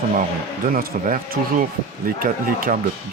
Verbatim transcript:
marron de notre verre, toujours les, les câbles